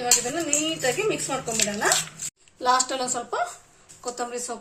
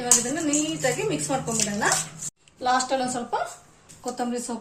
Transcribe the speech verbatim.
ಇವಾಗ ಇದನ್ನ ನೀಟಾಗಿ ಮಿಕ್ಸ್ ಮಾಡ್ಕೊಂಡ್ಬಿಡೋಣ. ಲಾಸ್ಟ್ ಅಲ್ಲಿ ಸ್ವಲ್ಪ ಕೊತ್ತಂಬರಿ